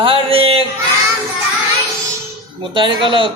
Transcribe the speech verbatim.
Tarik. Mutarik kalau